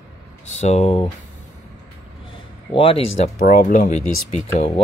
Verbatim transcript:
So what is the problem with this speaker?